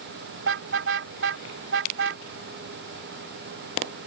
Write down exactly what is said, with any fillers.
(no speech)